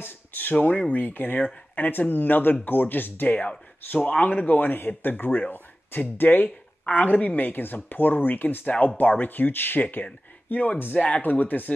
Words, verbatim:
Tony Rican here, and it's another gorgeous day out, so I'm gonna go and hit the grill. Today I'm gonna be making some Puerto Rican style barbecue chicken. You know exactly what this is.